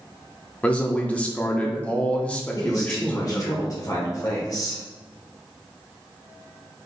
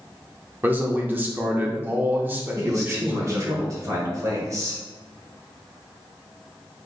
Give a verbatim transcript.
Presently discarded all his speculation It is too for much trouble to find the place.